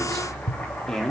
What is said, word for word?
and